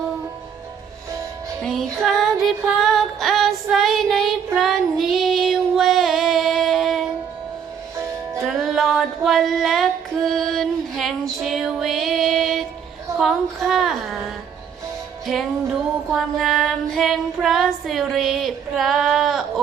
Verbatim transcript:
ให้ข้าได้พักอาศัยในพระนิเวศตลอดวันและคืนแห่งชีวิตของข้าเพ่งดูความงามแห่งพระสิริพระ